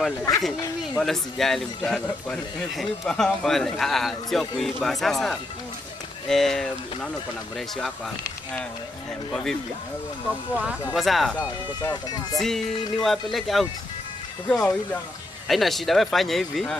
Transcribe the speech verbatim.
Pole. Pole sijali mtu wangu, pole. Pole. Ah, sio kuiba. Sasa eh unaona kuna mreshi wako hapa. Eh, mko vipi? Mko poa. Mko sawa? Mko sawa kabisa. Si niwapeleke out. Tukiwa wawili ama. Haina shida, wewe fanya hivi.